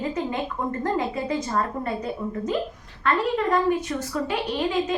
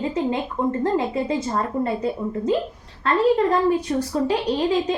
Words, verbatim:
ఏదైతే నెక్ ఉంటుందో నెక్ అయితే జారకుండా అయితే ఉంటుంది. అలాగే ఇక్కడ కానీ మీరు చూసుకుంటే ఏదైతే